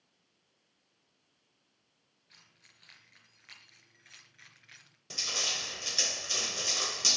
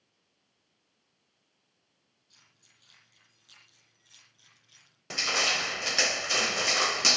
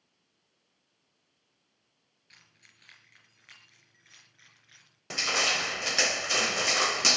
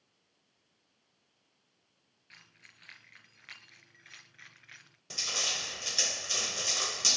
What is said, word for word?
(no speech)